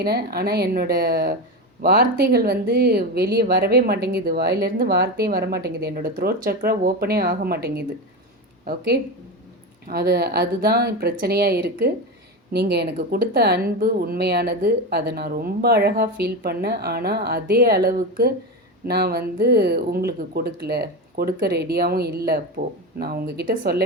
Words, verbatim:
ஆனால் என்னோடய வார்த்தைகள் வந்து வெளியே வரவே மாட்டேங்குது, வாயிலேருந்து வார்த்தையே வர மாட்டேங்குது, என்னோடய த்ரோட் சக்ரா ஓப்பனே ஆக மாட்டேங்குது. ஓகே, அது அதுதான் பிரச்சனையாக இருக்குது. நீங்கள் எனக்கு கொடுத்த அன்பு உண்மையானது, அதை நான் ரொம்ப அழகாக ஃபீல் பண்ணேன். ஆனால் அதே அளவுக்கு நான் வந்து உங்களுக்கு கொடுக்கல, கொடுக்க ரெடியாகவும் இல்லை. அப்போது நான் உங்ககிட்ட சொல்ல